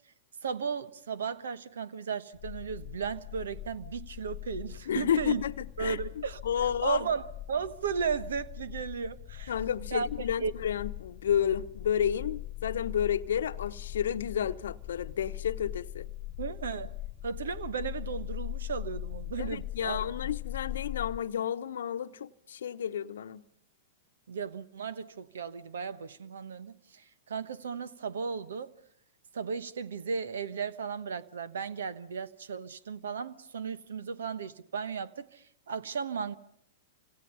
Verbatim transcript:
Sabah sabaha karşı kanka biz açlıktan ölüyoruz. Bülent börekten bir kilo peynir. peynir börek. Oo. Ama nasıl lezzetli geliyor. Kanka bir şey diyeyim, Bülent böreğin, bö- böreğin zaten börekleri aşırı güzel tatları. Dehşet ötesi. Değil mi? Hatırlıyor musun? Ben eve dondurulmuş alıyordum onları. Evet ya, onlar hiç güzel değildi ama yağlı mağlı çok şey geliyordu bana. Ya bunlar da çok yağlıydı. Bayağı başım falan döndü. Kanka sonra sabah oldu. Sabah işte bizi evler falan bıraktılar. Ben geldim biraz çalıştım falan. Sonra üstümüzü falan değiştik. Banyo yaptık. Akşam